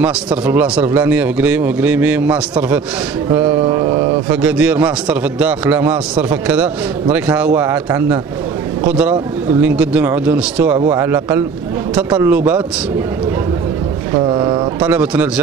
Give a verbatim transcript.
ماستر في البلاصه الفلانيه في قريمي، ماستر في في قدير، ماستر في الداخله، ماستر في كذا. دريك ها هو عاد عندنا قدره اللي نقدم عدو نستوعبوا على الاقل تطلبات طلبه